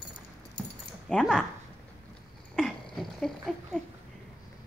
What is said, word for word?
Emma.